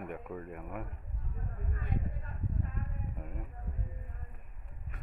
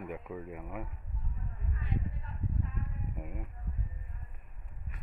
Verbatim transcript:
De acordeão, olha. Tá vendo?